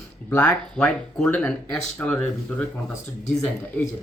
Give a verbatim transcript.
black white golden and ash কালারের ভিতরে কন্ট্রাস্টের ডিজাইনটা এই যে